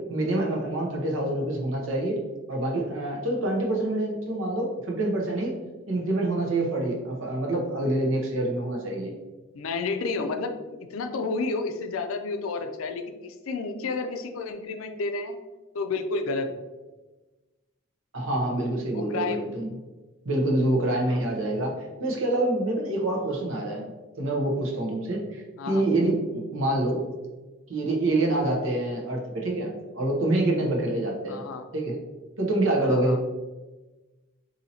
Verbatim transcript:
Minimum amount thirty thousand rupees होना चाहिए, और बाकी चलो ट्वेंटी परसेंट में चलो मान लो फिफ्टीन परसेंट ही इंक्रीमेंट होना चाहिए फॉर मतलब अगले नेक्स्ट ईयर में होना चाहिए, मैंडेटरी हो, मतलब इतना तो हो ही हो, इससे ज्यादा भी हो तो और अच्छा है, लेकिन इससे नीचे अगर किसी को इंक्रीमेंट दे रहे हैं तो बिल्कुल गलत है। हाँ हाँ बिल्कुल सही बोल रहे हो भाई तुम, बिल्कुल बिल्कुल वो क्राइम में ही आ जाएगा। तो इसके अलावा मेरे पास एक और क्वेश्चन आ रहा है, तो मैं वो पूछता हूँ तुमसे हाँ कि हाँ यदि मान लो कि यदि एलियन आ जाते हैं अर्थ पे, ठीक है, और वो तुम्हें किडनैप करके ले जाते हाँ हैं, हाँ ठीक है, तो तुम क्या हाँ करोगे? हाँ